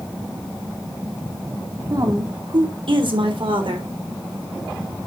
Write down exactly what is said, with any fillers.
Mom, who is my father?